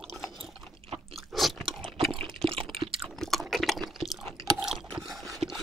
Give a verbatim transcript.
(no speech)